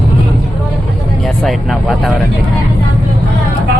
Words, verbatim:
या साईडनं वातावरण देखील